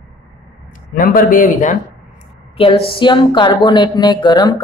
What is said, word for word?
number બે વિધાન, calcium કાર્બોનેટને ગરમ